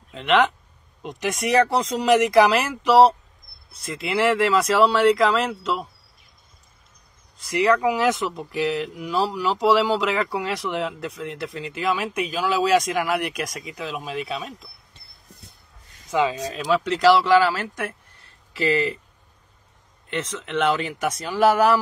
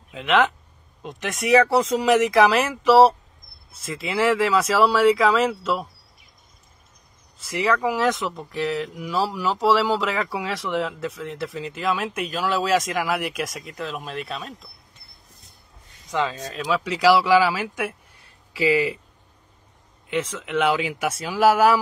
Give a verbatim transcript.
¿verdad? Usted siga con sus medicamentos. Si tiene demasiados medicamentos, siga con eso, porque no, no podemos bregar con eso de, de, definitivamente. Y yo no le voy a decir a nadie que se quite de los medicamentos. ¿Sabe? Hemos explicado claramente que eso, la orientación la damos